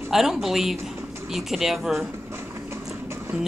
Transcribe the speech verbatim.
I don't believe you could ever